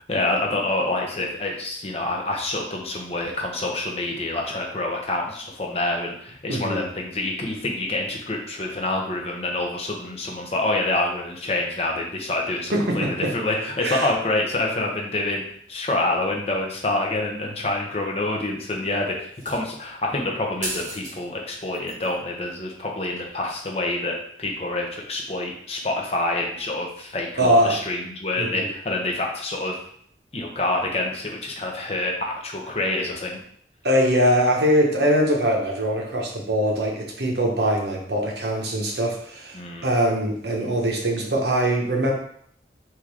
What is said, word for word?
Yeah, I don't know. Like it, it's you know, I, I sort of done some work on social media, like trying to grow accounts and stuff on there, and it's one of them things that you, you think you get into groups with an algorithm, and then all of a sudden someone's like, oh yeah, the algorithm's changed now. They, they started doing something completely differently. It's like, oh great, so everything I've been doing, just throw it out the window and start again and, and try and grow an audience. And yeah, the, the cons- I think the problem is that people exploit it, don't they? There's, there's probably in the past a way that people were able to exploit Spotify and sort of fake oh. the streams, weren't they? And then they've had to sort of you know, guard against it, which is kind of hurt actual creators, I think. Uh, yeah, I think it, it ends up hurting everyone across the board. Like, it's people buying like bot accounts and stuff, mm. um, and all these things. But I remember